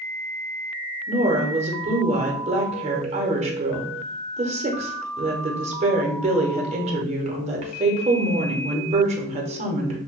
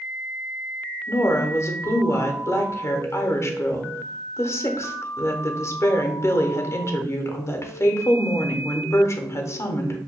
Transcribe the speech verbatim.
Nora was a blue-eyed, black-haired Irish girl, the sixth that the despairing Billy had interviewed on that fateful morning when Bertram had summoned